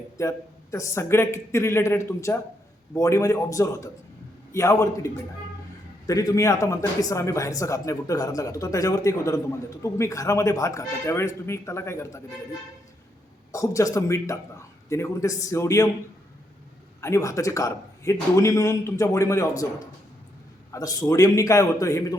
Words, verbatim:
त्या त्या सगळ्या किती रिलेटेड तुमच्या बॉडीमध्ये ऑब्झर्व होतात यावरती डिपेंड आहे. तरी तुम्ही आता म्हणतात की सर आम्ही बाहेरचं खात नाही, फक्त घरातलं खातो, तर त्याच्यावरती एक उदाहरण तुम्हाला देतो. तुम्ही घरामध्ये भात खाता त्यावेळेस तुम्ही त्याला काय करता, कधी कधी खूप जास्त मीठ टाकता, जेणेकरून ते सोडियम आणि भाताचे कार्ब हे दोन्ही मिळून तुमच्या बॉडीमध्ये ऑब्झर्व होतं. आता सोडियमनी काय होतं हे मी